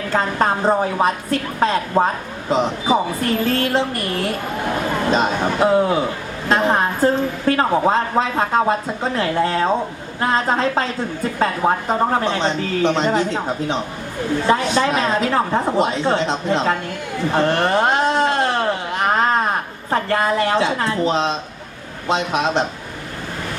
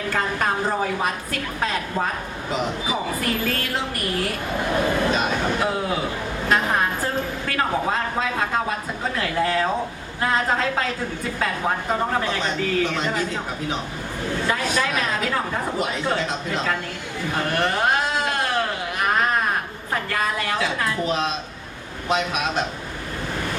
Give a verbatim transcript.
การตามรอยวัดสิบแปดวัดของซีรีส์เรื่องนี้ได้ครับเออนะคะซึ่งพี่หน่องบอกว่าไหว้พระเก้าวัดฉันก็เหนื่อยแล้วนะคะจะให้ไปถึงสิบแปดวัดเราต้องทำยังไงกันดีประมาณยี่สิบครับพี่หน่องได้ได้ไหมคะพี่หน่องถ้าสมมติเกิดเหตุการณ์นี้เอออ่าสัญญาแล้วฉะนั้นทัวร์ไหว้พระแบบ